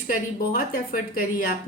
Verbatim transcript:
करी, बहुत एफर्ट करी आपने।